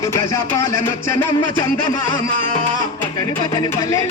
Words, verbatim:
ప్రజాపాలనొచ్చనమ్మ చందమామ పచ్చని పచ్చని పల్లె